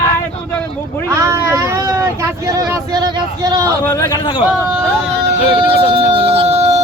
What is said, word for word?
গাছ কেরো গাছ কেরো গাছ কেরো গাড়ি থাকো